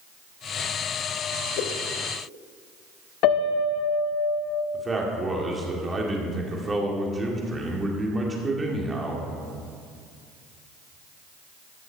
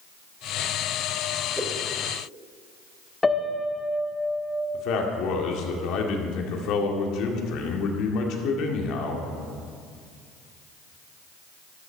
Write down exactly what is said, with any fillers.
The fact was that I didn't think a fellow with Jim's training would be much good anyhow.